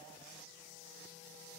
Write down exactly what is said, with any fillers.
(no speech)